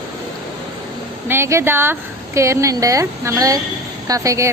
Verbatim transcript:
മേഘ ദാ കേറുന്നുണ്ട്. നമ്മള് കഫേ